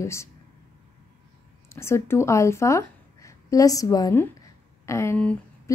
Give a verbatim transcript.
So two alpha plus one and